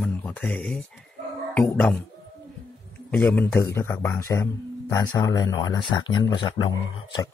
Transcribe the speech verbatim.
Mình có thể chủ động. Bây giờ mình thử cho các bạn xem tại sao lại nói là sạc nhanh và sạc đồng sạc